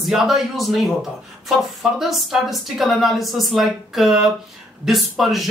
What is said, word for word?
ज्यादा यूज नहीं होता। For further statistical analysis like dispersion